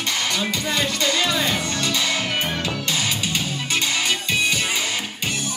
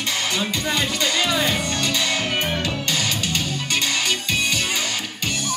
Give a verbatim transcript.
Он знает, что делает.